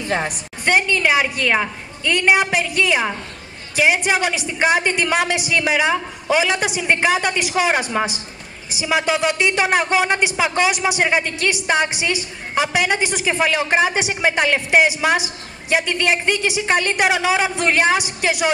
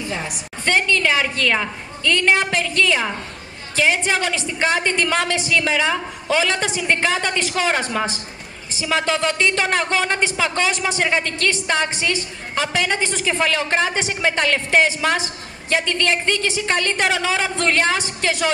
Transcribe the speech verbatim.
Δεν είναι αργία, είναι απεργία. Και έτσι αγωνιστικά την τιμάμε σήμερα όλα τα συνδικάτα της χώρας μας. Σηματοδοτεί τον αγώνα της παγκόσμιας εργατικής τάξης απέναντι στους κεφαλαιοκράτες εκμεταλλευτές μας για τη διεκδίκηση καλύτερων όρων δουλειάς και ζωής.